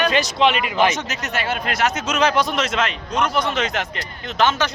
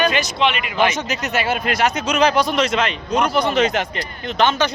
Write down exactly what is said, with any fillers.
Fresh কোয়ালিটির ভাই, দর্শক দেখতেছে একেবারে ফ্রেশ। আজকে গরু ভাই পছন্দ হয়েছে ভাই, গরু পছন্দ হয়েছে আজকে, কিন্তু দামটা